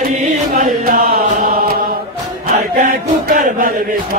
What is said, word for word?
हर कै करबल